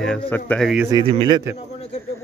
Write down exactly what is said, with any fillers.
हो सकता है कि ये सीधी मिले थे।